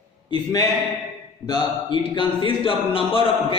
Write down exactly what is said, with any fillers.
इसमें the it consist of number of